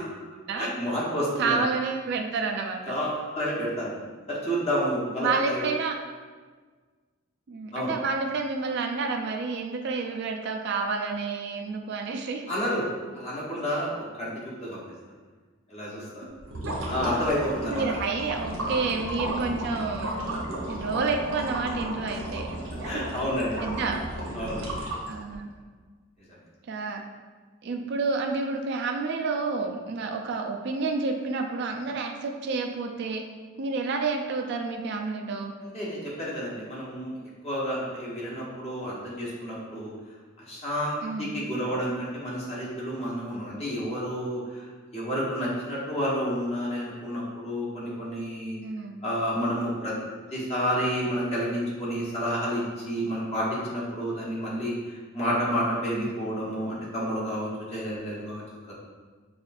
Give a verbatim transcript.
ఆ! మార్పొస్తుందని కావాలనే పెడతారన్నమాట. కావాలనే పెడతారు. సరే చూద్దాము మనం ఆహ్, వాళ్ళెప్పుడైనా హ్మ్. అంటే అవును. వాళ్ళెప్పుడైనా మిమ్మల్ని అన్నారా మరి? ఎందుకురా ఇవి పెడతావు కావాలనే ఎందుకు అనేసి? అనరు. అలా అనకుండా ఒక కంటి చూపుతో చంపేస్తారు. ఇలా చూస్తారు. ఆ! మీరు అర్థమైపోతుందన్నమాట. High okay. మీరు కొంచెం రోల్ ఎక్కువన్నమాట ఇంట్లో అయితే. అవునండి. పెద్ద. అవును. ఆ! నిజమే. ఇంకా ఇప్పుడు అంటే ఇప్పుడు ఫ్యామిలీలో న ఒక ఒపీనియన్ చెప్పినప్పుడు అందరూ యాక్సెప్ట్ చేయపోతే మీరెలా రియాక్ట్ అవుతారు మీ ఫ్యామిలీలో? అంటే నేను చెప్పాను కదండీ! మనం ఎక్కువగా అంటే విననప్పుడు, అర్థం చేసుకున్నప్పుడు హ్మ్. అశాంతికి గురవ్వడం కంటే మన సరిహద్దులు మనం ఉన్నాం. అంటే ఎవరు ఎవరికి నచ్చినట్టు వాళ్ళు ఉండాలి అనుకున్నప్పుడు కొన్ని కొన్ని హ్మ్. ఆహ్, మనము ప్రతిసారి మనం కలిగించుకొని సలహాలిచ్చి మనం పాటించినప్పుడు దాన్ని మళ్ళీ మాట మాట హ్మ్. పెరిగిపోవడము అంటే తమ్ముడు కావచ్చు, చెల్లెలు కావచ్చు, అక్క